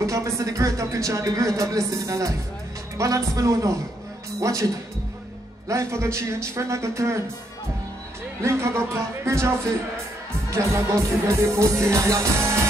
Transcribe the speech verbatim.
Come and see the greater picture and the greater blessing in our life. Balance below now. Watch it. Life will go change, friend will go turn. Link will go pop, bridge off it. Girl will go give you the booty.